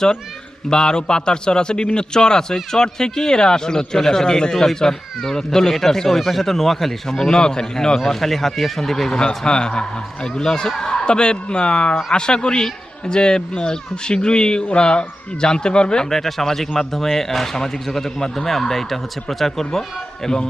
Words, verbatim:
চর বা আরো পাতার চর আছে, বিভিন্ন চর আছে, ওই চর থেকে এরা আসলে চলে আসে। এটা থেকে ওই পাশে তো নোয়াখালী, সম্ভবত নোয়াখালী নোয়াখালী হাতিয়া সন্দ্বীপ এগুলো আছে। হ্যাঁ হ্যাঁ হ্যাঁ এগুলো আছে। তবে আশা করি যে খুব শীঘ্রই ওরা জানতে পারবে। আমরা এটা সামাজিক মাধ্যমে, সামাজিক যোগাযোগ মাধ্যমে আমরা এটা হচ্ছে প্রচার করব এবং